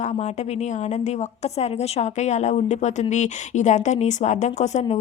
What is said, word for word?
ఆ మాట విని ఆనంది ఒక్కసారిగా షాక్ అయ్యి అలా ఉండిపోతుంది. ఇదంతా నీ స్వార్థం కోసం నువ్వు